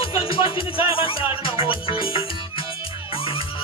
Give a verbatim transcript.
Because